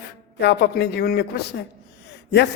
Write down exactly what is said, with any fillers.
क्या आप अपने जीवन में खुश हैं? यस